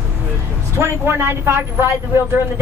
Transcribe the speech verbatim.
It's twenty-four ninety-five to ride the wheel during the day.